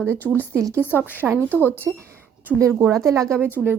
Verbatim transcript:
আমাদের চুল silky soft shiny তো হচ্ছে, চুলের গোড়াতে লাগাবে, চুলের